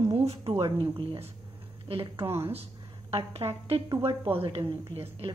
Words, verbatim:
move toward nucleus. Electrons attracted toward positive nucleus.